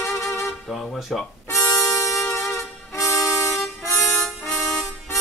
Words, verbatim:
Então, vamos aqui, ó.